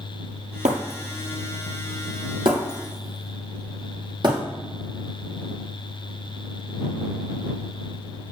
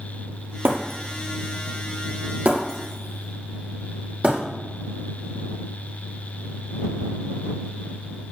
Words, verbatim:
(no speech)